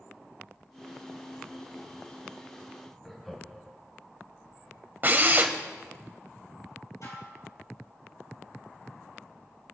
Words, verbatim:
(no speech)